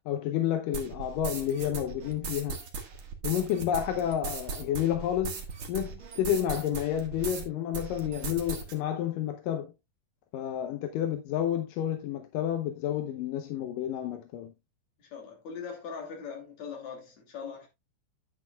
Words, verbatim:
او تجيب لك الاعضاء اللي هي موجودين فيها. وممكن بقى حاجه جميله خالص نتفق مع الجمعيات ديت ان هم مثلا يعملوا اجتماعاتهم في المكتبه، فانت كده بتزود شهره المكتبه وبتزود الناس المقبلين على المكتبه. ان شاء الله كل ده افكار على فكره ممتازه خالص، ان شاء الله